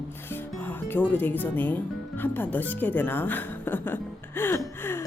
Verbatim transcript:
아, 겨울이 되기 전에 한 판 더 시켜야 되나?